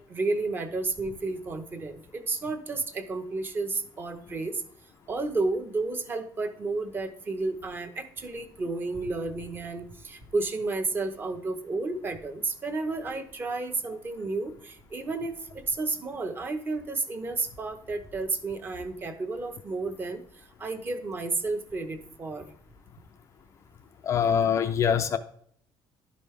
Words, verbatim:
really matters me feel confident. It's not just accomplishes or praise, although those help, but more that feel I am actually growing, learning, and pushing myself out of old patterns. Whenever I try something new, even if it's a small, I feel this inner spark that tells me I am capable of more than I give myself credit for. Uh, yes,